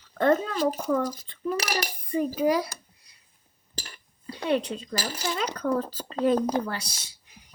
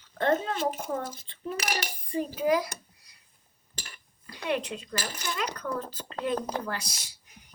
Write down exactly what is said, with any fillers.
Öğretmenim o koltuk numarasıydı. Hayır çocuklar, bu sefer koltuk rengi var.